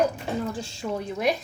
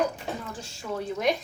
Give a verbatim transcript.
and I'll just show you it.